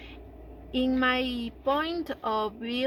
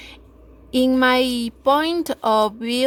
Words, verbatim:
In my point of view,